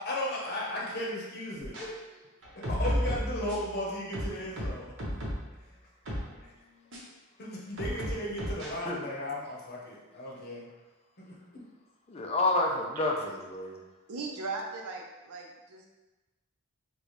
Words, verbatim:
I don't know. I, I can't excuse it. All you gotta do is hold the ball till you get to the end zone. They can take you to the line. Like, I'm fuck it. I don't care. Yeah, all that for nothing, bro. He dropped it like, like just